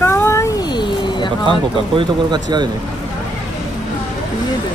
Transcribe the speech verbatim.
かわいい。やっぱ韓国はこういうところが違うよね。